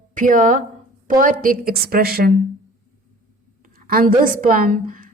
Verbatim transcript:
pure poetic expression. And this poem